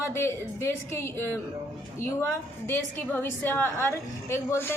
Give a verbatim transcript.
दे, देश के युवा देश की भविष्य और एक बोलते